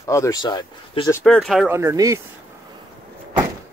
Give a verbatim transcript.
Other side. There's a spare tire underneath.